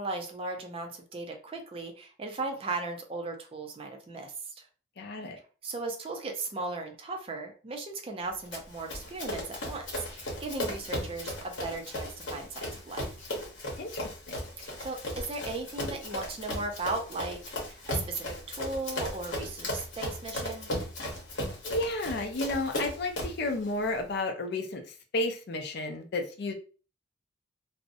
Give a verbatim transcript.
analyze large amounts of data quickly and find patterns older tools might have missed. Got it. So as tools get smaller and tougher, missions can now send up more experiments at once, giving researchers a better chance to find signs of life. Interesting. So is there anything that you want to know more about, like a specific tool or a recent space mission? Yeah, you know, I'd like to hear more about a recent space mission that's used